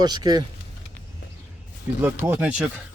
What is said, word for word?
Підлокотничок